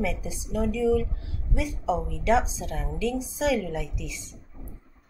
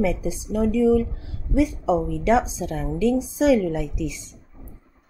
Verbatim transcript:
Matous nodule with or without surrounding cellulitis.